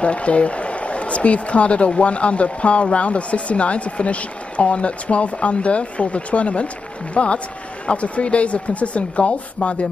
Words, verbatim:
Birkdale. Spieth carded a one under par round of sixty-nine to finish on twelve under for the tournament, but after three days of consistent golf by the